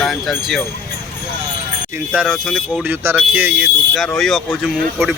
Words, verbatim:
चलती चिंतार अच्छा कौट जूता रखिए ये दुर्गा रही कौन मुझे कौट